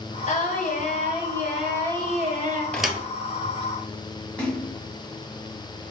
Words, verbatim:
Oh yeah, yeah, yeah.